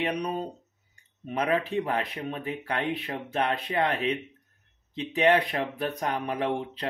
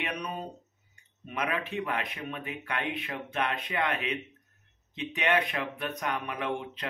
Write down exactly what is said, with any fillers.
मराठी भाषेमध्ये काही शब्द असे आहेत की त्या शब्दाचा आम्हाला उच्चार